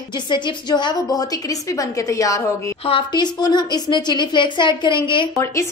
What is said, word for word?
जिससे चिप्स जो है वो बहुत ही क्रिस्पी बन के तैयार होगी। हाफ टी स्पून हम इसमें चिली फ्लेक्स ऐड करेंगे और इस